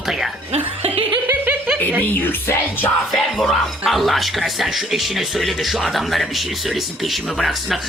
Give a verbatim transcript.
ortaya. Emin Yüksel, Cafer Vural. Allah aşkına sen şu eşine söyle de şu adamlara bir şey söylesin, peşimi bıraksınlar.